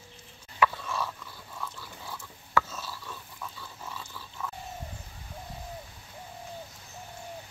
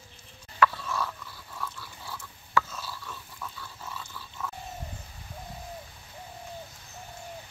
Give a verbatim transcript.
(no speech)